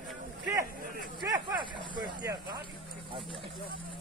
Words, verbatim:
Tre! Tre! Tre!